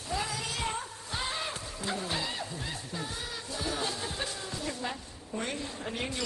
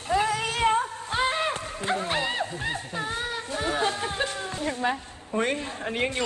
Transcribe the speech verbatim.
เห็นไหมอุ้ยอันนี้ยังอยู่